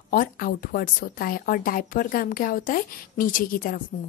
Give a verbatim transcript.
और आउटवर्ड्स होता है, और डायफ्रागम क्या होता है, नीचे की तरफ मूव